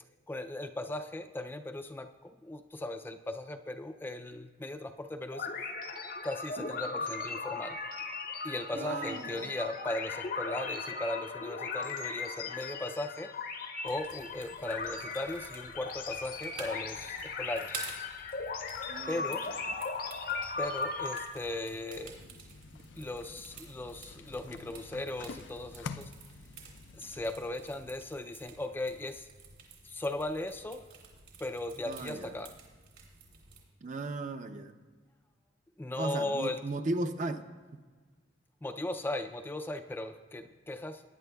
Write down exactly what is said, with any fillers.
con el, el pasaje, también en Perú es una, tú sabes, el pasaje en Perú, el medio de transporte en Perú es casi setenta por ciento informal. Y el pasaje, en teoría, para los escolares y para los universitarios debería ser medio pasaje o eh, para universitarios y un cuarto de pasaje para los escolares. Pero, pero, este, los, los, los microbuseros y todos estos se aprovechan de eso y dicen, ok, es, solo vale eso, pero de aquí Ah, hasta ya. acá. Ah, ya. O sea, No, mo- el- motivos hay. motivos hay, motivos hay, pero que, quejas